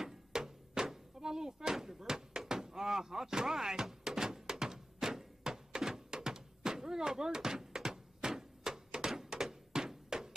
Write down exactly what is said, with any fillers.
How about a little faster, Bert? Uh, I'll try. Here we go, Bert.